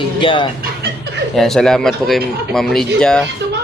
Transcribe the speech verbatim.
Lydia. Yan, salamat po kay Ma'am Lydia.